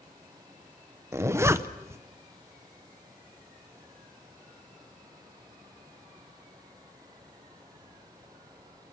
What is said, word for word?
(no speech)